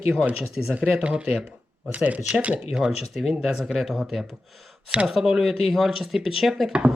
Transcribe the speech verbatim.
ігольчастий закритого типу. Ось цей підшипник ігольчастий, він йде закритого типу. Все, встановлюєте ігольчастий підшипник.